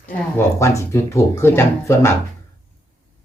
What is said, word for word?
บอกวันสิจุดถูกคือจังส่วนมาก